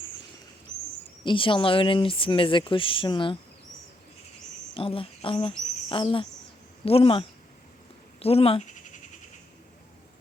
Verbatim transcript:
İnşallah öğrenirsin beze kuşunu. Allah Allah Allah. Vurma. Vurma.